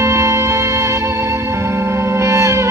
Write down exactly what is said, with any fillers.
(no speech)